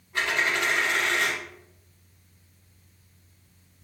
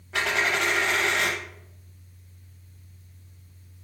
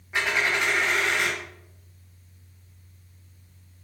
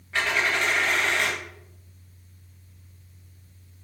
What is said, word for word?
(no speech)